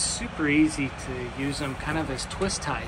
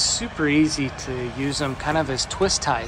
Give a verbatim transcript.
Super easy to use them kind of as twist ties.